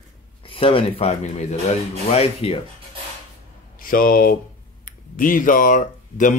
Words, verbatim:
seventy-five millimeter, that is right here. So these are the